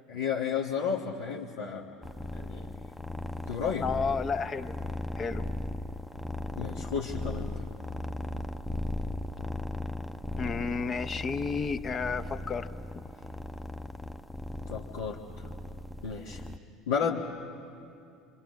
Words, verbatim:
هي هي الزرافه، فاهم؟ ف يعني انت قريب. اه لا، حلو حلو. ماشي، خش طب انت. مم، ماشي. آه فكرت. فكرت. ماشي. بلد.